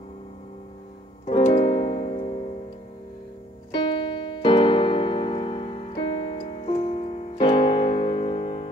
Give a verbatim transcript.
(no speech)